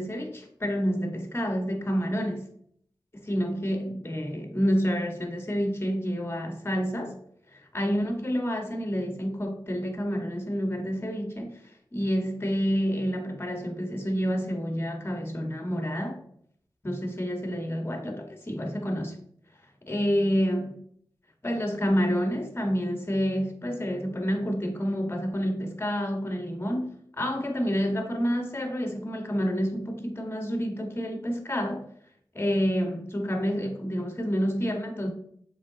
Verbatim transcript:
ceviche, pero no es de pescado, es de camarones, sino que eh, nuestra versión de ceviche lleva salsas. Hay uno que lo hacen y le dicen cóctel de camarones en lugar de ceviche, y este, en la preparación, pues eso lleva cebolla cabezona morada. No sé si a ella se le diga igual, yo creo que sí, igual se conoce. Eh, pues los camarones también se, pues se, se ponen a curtir como pasa con el pescado, con el limón, aunque también hay otra forma de hacerlo, y es que como el camarón es un poquito más durito que el pescado, eh, su carne, eh, digamos que es menos tierna, entonces